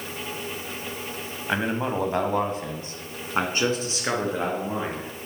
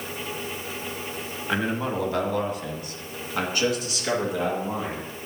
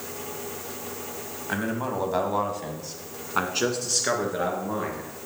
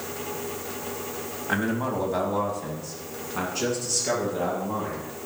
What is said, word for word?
I'm in a muddle about a lot of things. I've just discovered that I don't mind.